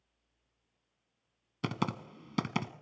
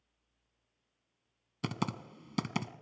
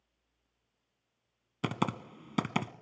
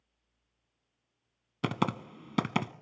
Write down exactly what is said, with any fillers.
(no speech)